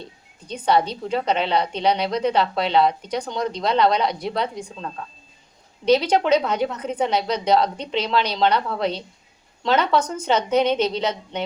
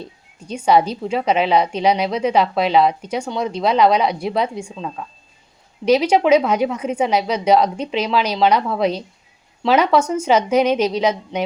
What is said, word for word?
तिची साधी पूजा करायला, तिला नैवेद्य दाखवायला, तिच्यासमोर दिवा लावायला अजिबात विसरू नका. देवीच्या पुढे भाजी भाकरीचा नैवेद्य अगदी प्रेमाने मनाभावे मनापासून श्रद्धेने देवीला